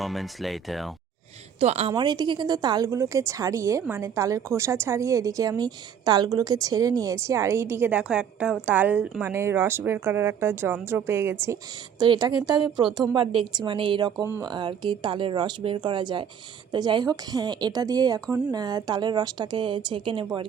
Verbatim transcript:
moments later. তো আমার এদিকে কিন্তু তালগুলোকে ছাড়িয়ে মানে তালের খোসা ছাড়িয়ে এদিকে আমি তালগুলোকে ছেড়ে নিয়েছি। আর এই দিকে দেখো একটা তাল মানে রস বের করার একটা যন্ত্র পেয়ে গেছি। তো এটা কিন্তু আমি প্রথমবার দেখছি মানে এরকম আর কি তালের রস বের করা যায়। তো যাই হোক, হ্যাঁ এটা দিয়ে এখন তালের রসটাকে ছেঁকে নেব আর